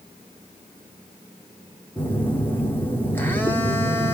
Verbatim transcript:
(no speech)